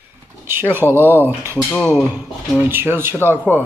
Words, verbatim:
切好了啊，土豆，嗯，切切大块。